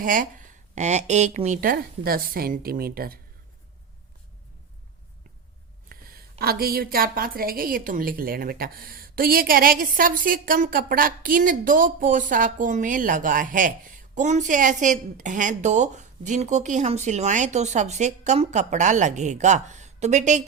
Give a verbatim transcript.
है एक मीटर दस सेंटीमीटर। आगे ये चार पांच रह गए, ये तुम लिख लेना बेटा। तो ये कह रहा है कि सबसे कम कपड़ा किन दो पोशाकों में लगा है। कौन से ऐसे हैं दो जिनको कि हम सिलवाएं तो सबसे कम कपड़ा लगेगा। तो बेटे